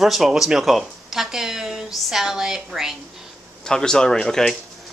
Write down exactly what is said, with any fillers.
First of all, what's the meal called? Taco salad ring. Taco salad ring, okay.